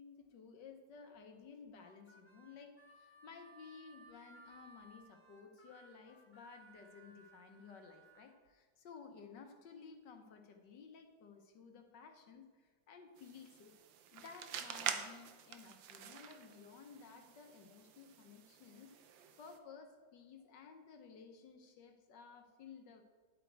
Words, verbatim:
The two is the ideal balance, you know, like might be when uh, money supports your life but doesn't define your life, right? So enough to live comfortably, like pursue the passions and feel safe. That might be enough, you know, like beyond that, the emotional connections, purpose, peace, and the relationships uh, fill the